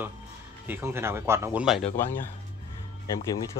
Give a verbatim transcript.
thì không thể nào cái quạt nó bốn mươi bảy được các bác nhá. Em kiếm kích thước